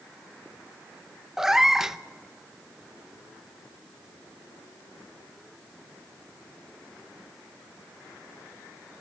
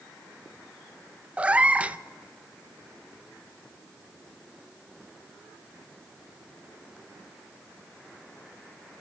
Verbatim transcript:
(no speech)